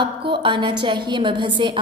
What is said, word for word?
आपको आना चाहिए मबहसे